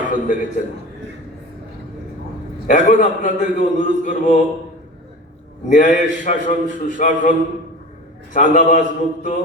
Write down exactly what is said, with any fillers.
দেখেছেন। এখন আপনাদেরকে অনুরোধ করব, ন্যায়ের শাসন, সুশাসন, চাঁদাবাজ মুক্ত